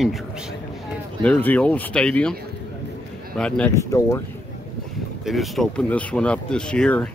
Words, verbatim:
Rangers. There's the old stadium right next door. They just opened this one up this year.